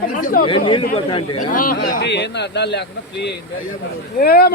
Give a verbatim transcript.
నీళ్లు పట్టండి ఏం అడ్డాలు లేకుండా ఫ్రీ అయింది.